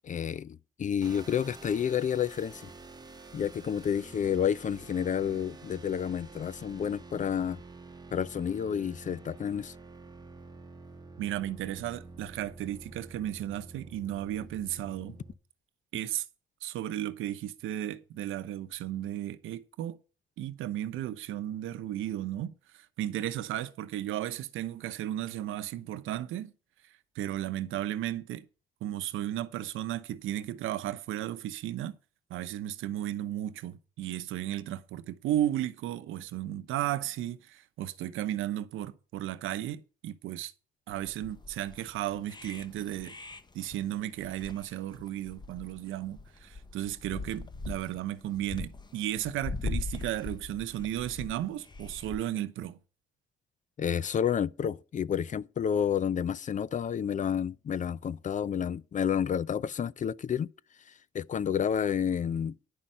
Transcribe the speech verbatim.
Eh, y yo creo que hasta ahí llegaría la diferencia, ya que como te dije, los iPhone en general, desde la gama de entrada, son buenos para, para el sonido y se destacan en eso. Mira, me interesan las características que mencionaste y no había pensado. Es sobre lo que dijiste de, de la reducción de eco y también reducción de ruido, ¿no? Me interesa, ¿sabes? Porque yo a veces tengo que hacer unas llamadas importantes, pero lamentablemente, como soy una persona que tiene que trabajar fuera de oficina, a veces me estoy moviendo mucho y estoy en el transporte público o estoy en un taxi o estoy caminando por, por la calle y pues a veces se han quejado mis clientes de diciéndome que hay demasiado ruido cuando los llamo. Entonces creo que la verdad me conviene. ¿Y esa característica de reducción de sonido es en ambos o solo en el Pro? Eh, solo en el Pro. Y por ejemplo, donde más se nota, y me lo han, me lo han contado, me lo han, me lo han relatado personas que lo adquirieron, es cuando graba en,